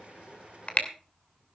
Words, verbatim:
(no speech)